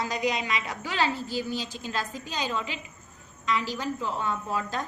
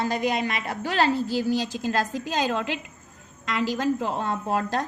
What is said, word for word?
On the way I met Abdul and he gave me a chicken recipe. I wrote it and even bought the